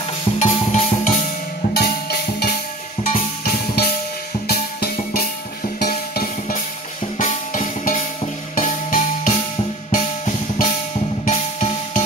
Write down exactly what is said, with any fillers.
(no speech)